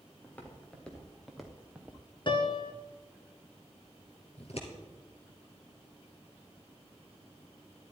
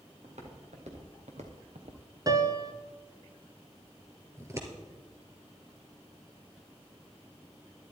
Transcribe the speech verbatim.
(no speech)